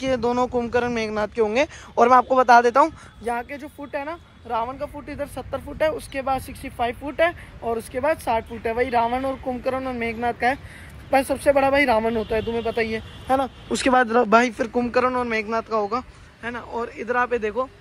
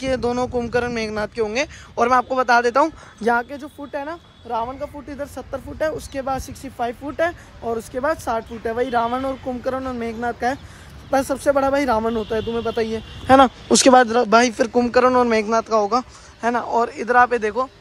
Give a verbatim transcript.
के दोनों कुंभकर्ण मेघनाथ के होंगे। और मैं आपको बता देता हूँ यहाँ के जो फुट है ना, रावण का फुट इधर सत्तर फुट है, उसके बाद पैंसठ फुट है और उसके बाद साठ फुट है। वही रावण और कुंभकर्ण और मेघनाथ का है, पर सबसे बड़ा भाई रावण होता है, तुम्हें पता ही है, है ना। उसके बाद भाई फिर कुंभकर्ण और मेघनाथ का होगा, है ना। और इधर आप देखो